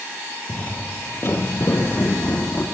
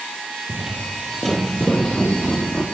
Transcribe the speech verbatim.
(no speech)